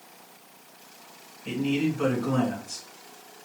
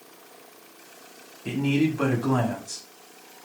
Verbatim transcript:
It needed but a glance.